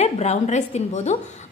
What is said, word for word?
Brown rice ತಿನ್ಬೋದು.